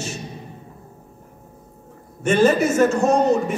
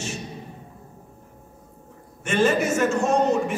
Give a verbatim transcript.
The ladies at home would be